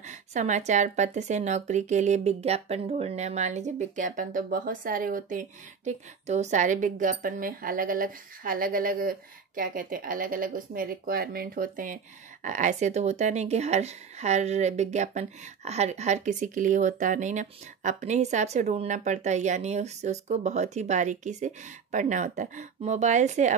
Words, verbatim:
समाचार पत्र से नौकरी के लिए विज्ञापन ढूंढना है। मान लीजिए विज्ञापन तो बहुत सारे होते हैं, ठीक, तो सारे विज्ञापन में अलग अलग अलग अलग क्या कहते हैं अलग अलग उसमें रिक्वायरमेंट होते हैं। ऐसे तो होता नहीं कि हर हर विज्ञापन हर हर किसी के लिए होता नहीं ना, अपने हिसाब से ढूंढना पड़ता है, यानी उस, उसको बहुत ही बारीकी से पढ़ना होता है। मोबाइल से